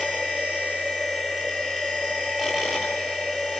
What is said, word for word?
(no speech)